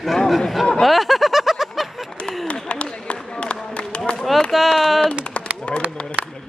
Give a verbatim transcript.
Well done.